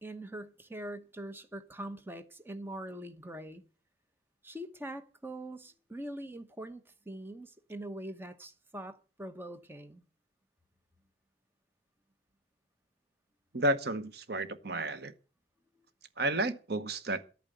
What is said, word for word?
and her characters are complex and morally gray. She tackles really important themes in a way that's thought provoking. That sounds right up my alley. I like books that